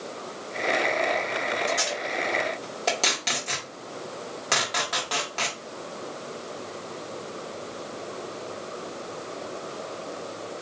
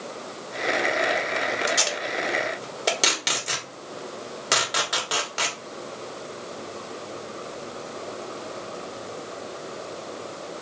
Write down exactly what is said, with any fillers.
(no speech)